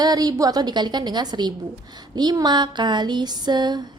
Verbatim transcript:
seribu atau dikalikan dengan seribu. lima kali seribu.